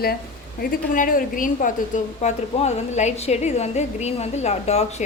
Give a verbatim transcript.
இல்லை இதுக்கு முன்னாடி ஒரு க்ரீன் பார்த்து பார்த்துருப்போம். அது வந்து லைட் ஷேடு, இது வந்து க்ரீன் வந்து டார்க் ஷேடு.